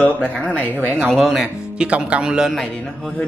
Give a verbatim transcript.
Được, để thẳng cái này có vẻ ngầu hơn nè, chứ cong cong lên này thì nó hơi hơi